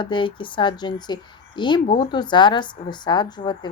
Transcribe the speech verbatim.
деякі саджанці, і буду зараз висаджувати